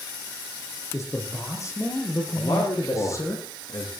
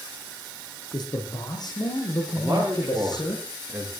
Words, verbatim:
Is the boss man looking after the sir? It's